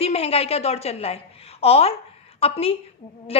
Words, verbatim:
इतनी महंगाई का दौर चल रहा है और अपनी